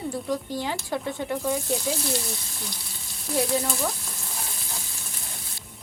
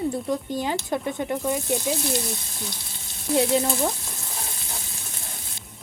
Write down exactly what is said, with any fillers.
দুটো পেঁয়াজ ছোট ছোট করে কেটে দিয়ে দিচ্ছি, ভেজে নেব।